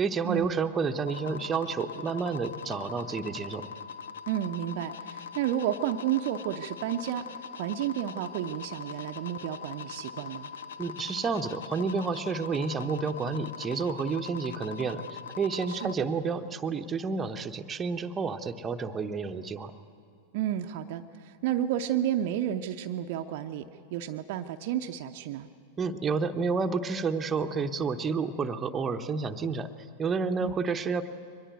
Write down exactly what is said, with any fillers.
可以简化流程或者降低要要求，慢慢的找到自己的节奏。嗯，明白。那如果换工作或者是搬家，环境变化会影响原来的目标管理习惯吗？嗯，是这样子的，环境变化确实会影响目标管理，节奏和优先级可能变了。可以先拆解目标，处理最重要的事情，适应之后啊，再调整回原有的计划。嗯，好的。那如果身边没人支持目标管理，有什么办法坚持下去呢？嗯，有的没有外部支持的时候，可以自我记录或者和偶尔分享进展。有的人呢会在社交